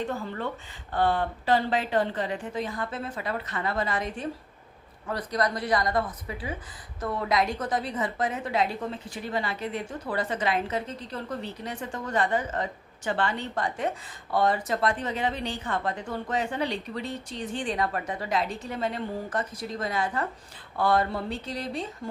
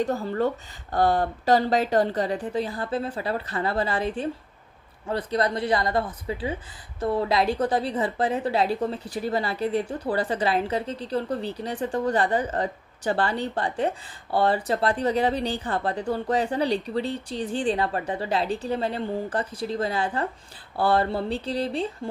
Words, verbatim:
तो हम लोग टर्न बाय टर्न कर रहे थे। तो यहाँ पे मैं फटाफट खाना बना रही थी और उसके बाद मुझे जाना था हॉस्पिटल। तो डैडी को तभी घर पर है तो डैडी को मैं खिचड़ी बना के देती हूँ थोड़ा सा ग्राइंड करके, क्योंकि उनको वीकनेस है तो वो ज़्यादा चबा नहीं पाते और चपाती वगैरह भी नहीं खा पाते, तो उनको ऐसा ना लिक्विडी चीज़ ही देना पड़ता है। तो डैडी के लिए मैंने मूंग का खिचड़ी बनाया था और मम्मी के लिए भी